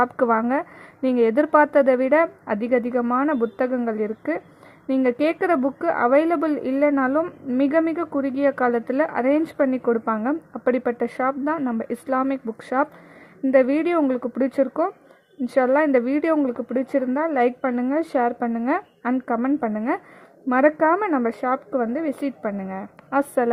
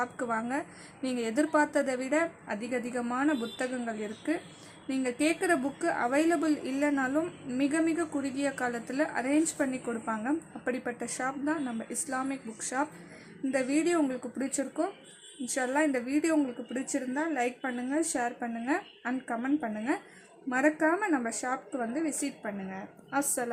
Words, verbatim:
ஷாப்க்கு வாங்க. நீங்கள் எதிர்பார்த்ததை விட அதிக அதிகமான புத்தகங்கள் இருக்குது. நீங்கள் கேட்குற புக்கு அவைலபிள் இல்லைனாலும் மிக மிக குறுகிய காலத்தில் அரேஞ்ச் பண்ணி கொடுப்பாங்க. அப்படிப்பட்ட ஷாப் தான் நம்ம இஸ்லாமிக் புக் ஷாப். இந்த வீடியோ உங்களுக்கு பிடிச்சிருக்கோம். இன்ஷால்லா இந்த வீடியோ உங்களுக்கு பிடிச்சிருந்தா லைக் பண்ணுங்கள், ஷேர் பண்ணுங்கள் அண்ட் கமெண்ட் பண்ணுங்கள். மறக்காமல் நம்ம ஷாப்க்கு வந்து விசிட் பண்ணுங்கள். அஸ்ஸலாம்.